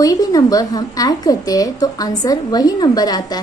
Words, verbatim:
कोई भी नंबर हम ऐड करते हैं तो आंसर वही नंबर आता है।